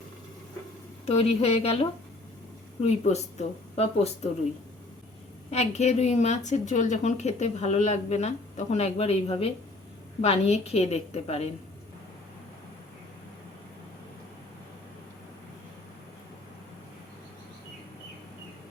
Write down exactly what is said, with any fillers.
তৈরি হয়ে গেল রুই পোস্ত বা পোস্ত রুই। একঘেয়ে রুই মাছের ঝোল যখন খেতে ভালো লাগবে না, তখন একবার এইভাবে বানিয়ে খেয়ে দেখতে পারেন।